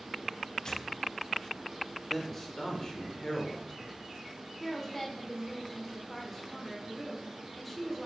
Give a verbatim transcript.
That astonishment paralyzed her. Harold said he was going to make the farthest corner of the room, and she was